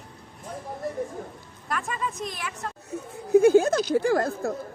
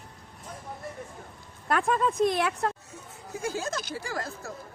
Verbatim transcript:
কাছাকাছি একসঙ্গে খেতে ব্যস্ত।